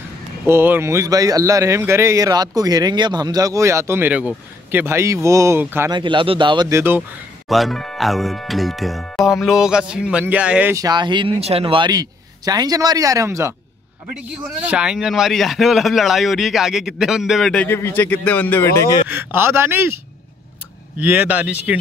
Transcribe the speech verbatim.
और मुइज़ भाई अल्लाह रहम करे, ये रात को घेरेंगे अब हमजा को या तो मेरे को कि भाई वो खाना खिला दो, दावत दे दो। One hour later. तो हम लोगों का सीन बन गया है शाहीन शनवारी। शाहीन शनवारी जा रहे हैं हमजा, अभी डिग्गी खोलो ना। शाहीन शनवारी जा रहे हो, अब लड़ाई हो रही है कि आगे कितने बंदे बैठेंगे, पीछे कितने बंदे बैठेंगे। आओ दानिश, ये दानिश की